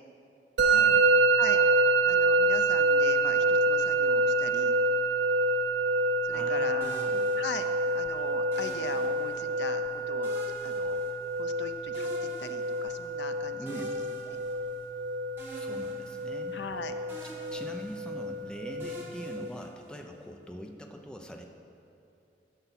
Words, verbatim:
はい。はい。あの、皆さんで、ま、ひとつの作業をしたりそれからああ。はい、あの、アイデアを思いついたことを、ちあの、ポストイットに貼ってったりとか、そんな感じのやつでうん。すね。そうなんですね。はい。ちちなみにその例年っていうのは、例えばこう、どういったことをされ